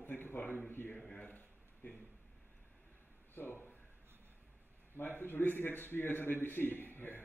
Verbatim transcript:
think about it here. Yeah. Okay. So, my futuristic experience at N B C. Yeah.